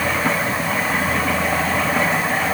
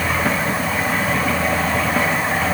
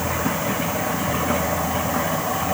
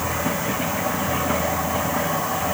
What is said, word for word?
(no speech)